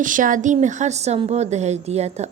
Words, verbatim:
शादी में हर संभव दहेज दिया था।